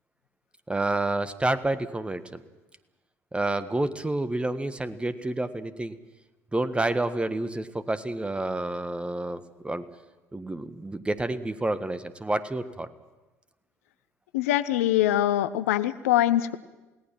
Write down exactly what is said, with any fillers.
Uh, start by decommission. Uh, go through belongings and get rid of anything. Don't write off your uses, focusing uh, on g- gathering before organization. So, what's your thought? Exactly, uh, valid points.